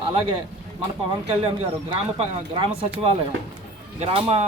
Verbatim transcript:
అలాగే మన పవన్ కళ్యాణ్ గారు గ్రామ గ్రామ సచివాలయం గ్రామ